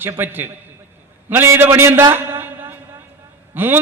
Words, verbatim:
നിങ്ങൾ ചെയ്ത പണി എന്താ? മൂന്ന്